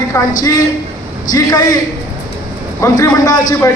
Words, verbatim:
जी काही मंत्रिमंडळाची बैठक